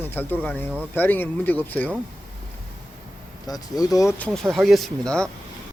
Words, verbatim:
잘 돌아가네요. 베어링에는 문제가 없어요. 자, 여기도 청소하겠습니다.